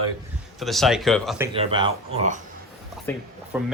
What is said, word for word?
So for the sake of, I think they're about, oh, I think from